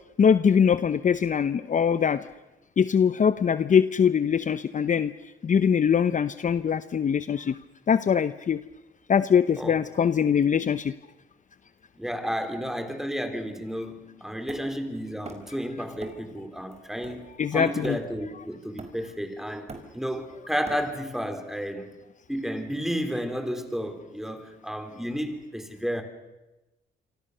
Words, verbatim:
not giving up on the person and all that. It will help navigate through the relationship and then building a long and strong lasting relationship. That's what I feel. That's where perseverance comes in in a relationship. Yeah, I, you know, I totally agree with you. Know, our relationship is um two imperfect people um trying coming Exactly. together to, to, to be perfect, and you know, character differs and and belief and all those stuff. You know, um, you need perseverance